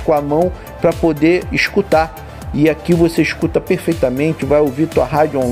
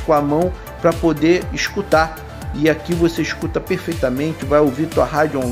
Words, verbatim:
com a mão para poder escutar. E aqui você escuta perfeitamente, vai ouvir tua rádio online.